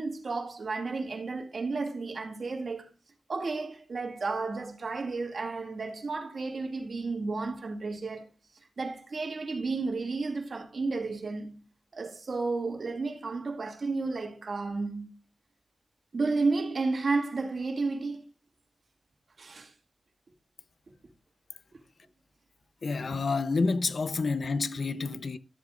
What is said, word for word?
stops wondering end- endlessly and says like, okay, let's uh, just try this. And that's not creativity being born from pressure, that's creativity being released from indecision. Uh, so let me come to question you like, um, do limit enhance the creativity? Yeah, uh, limits often enhance creativity